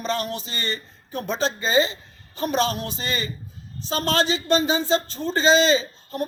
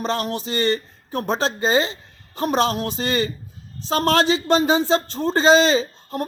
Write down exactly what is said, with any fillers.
हम राहों से क्यों भटक गए, हम राहों से। सामाजिक बंधन सब छूट गए, हम